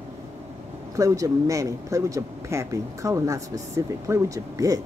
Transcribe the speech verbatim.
Play with your mammy. Play with your pappy. Call her not specific. Play with your bitch.